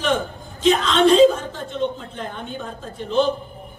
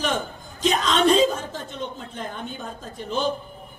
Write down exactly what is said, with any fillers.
की आम्ही भारताचे लोक म्हटलंय, आम्ही भारताचे लोक